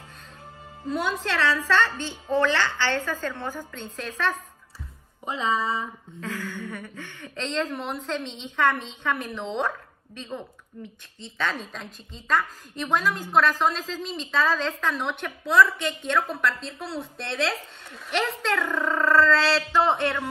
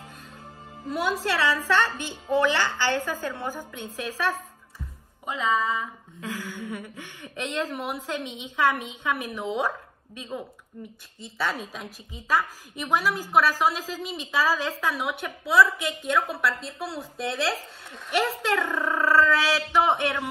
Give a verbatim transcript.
Monse Aranza, di hola a esas hermosas princesas. Hola. Ella es Monse, mi hija, mi hija menor. Digo, mi chiquita, ni tan chiquita. Y bueno, mis corazones, es mi invitada de esta noche porque quiero compartir con ustedes este reto hermoso.